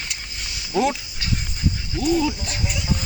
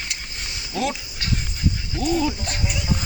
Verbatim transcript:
উঠ উঠ